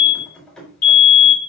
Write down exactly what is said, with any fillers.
(no speech)